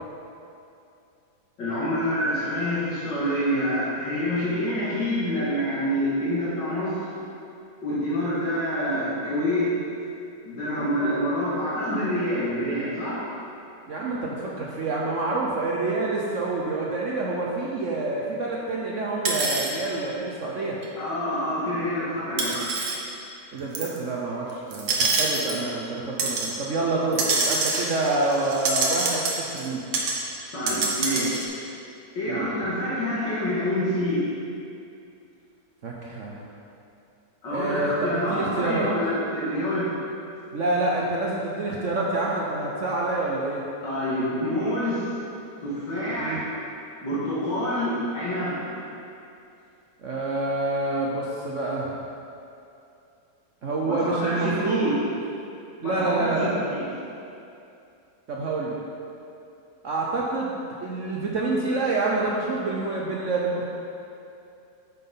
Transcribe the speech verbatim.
العملة الرسمية في السعودية هي مش الجنيه أكيد، لأن يعني أنت بتاع مصر، والدينار ده كويت، الدرهم ده الإمارات، أعتقد الريال الريال صح؟ يا عم انت بتفكر في ايه يا عم؟ معروفه الريال السعودي، وتقريبا هو في في بلد تانية لها عمله ريال غير السعوديه. آه آه في الريال القطري آه. اذا بجد لا ما اعرفش. طب حلو تمام، انت بتفكر. طب يلا دور انت كده. واحد صفر ليك. طيب ماشي. إيه أكتر فاكهة فيها فيتامين سي؟ فاكهه. أقول لك آه، طب اديني اختيارات طيب اختيارات. ولا الإجابة؟ لا لا، انت لازم تديني اختيارات يا عم، انت هتساء عليا ولا ايه؟ طيب موز، تفاح، برتقال، عنب. آه بص بقى، ما هو مش تفكرش المفروض. كتير، ما لا تفكرش لا لا. كتير. طب هقول لك، اعتقد الفيتامين سي. لا يا عم، ده مشهور بالم... بال...